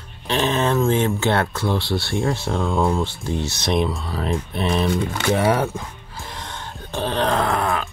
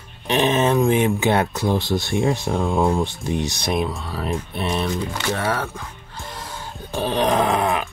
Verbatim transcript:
And we've got closest here, so almost the same height. And we've got uh,